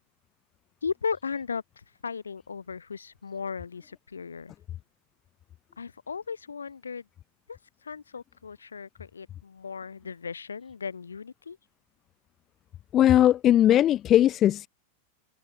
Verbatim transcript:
People end up fighting over who's morally superior. I've always wondered, does cancel culture create more division than unity? Well, in many cases,